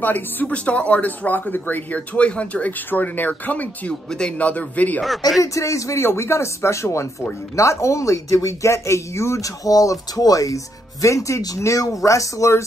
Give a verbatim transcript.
Everybody, superstar artist Rocco the Great here, toy hunter extraordinaire, coming to you with another video. Perfect. And in today's video, we got a special one for you. Not only did we get a huge haul of toys, vintage, new, wrestlers,